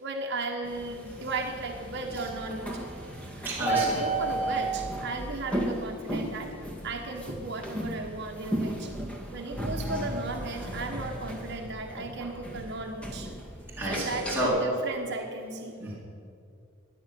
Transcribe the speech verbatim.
Well, I'll divide it like veg or non-veg. When I go for the veg, I'll be having the confidence that I can do whatever I want in veg. When it goes for the non-veg, I'm not confident that I can cook a non-veg. I So see. that's the So, difference I can see. mm,